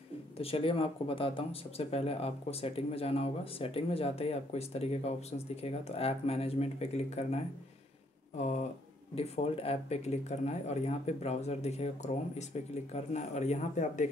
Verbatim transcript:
तो चलिए मैं आपको बताता हूँ। सबसे पहले आपको सेटिंग में जाना होगा। सेटिंग में जाते ही आपको इस तरीके का ऑप्शंस दिखेगा। तो ऐप मैनेजमेंट पे क्लिक करना है और डिफ़ॉल्ट ऐप पे क्लिक करना है और यहाँ पे ब्राउज़र दिखेगा क्रोम, इस पर क्लिक करना है और यहाँ पे आप देख